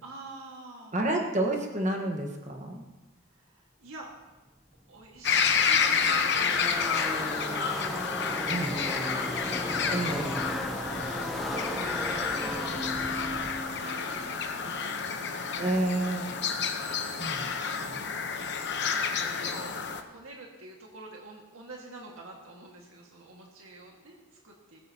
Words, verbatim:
洗って美味しくなるんですか？いや、美味しいですけど、はい。ええ。ええ。うん。こねるっていうところで、おん同じなのかなって思うんですけど、そのお餅をね、作っていく